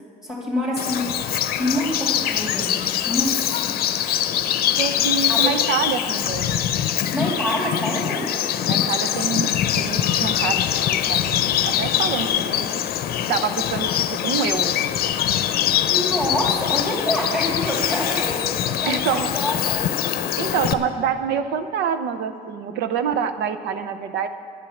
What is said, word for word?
Só que mora assim, muito pouco. Na Itália também. Na Itália, sério? Na Itália tem uma casa até falando. Estava custando tipo um euro. Nossa, onde é que é? Então, então, são umas cidades meio fantasmas, assim. O problema da, da Itália, na verdade,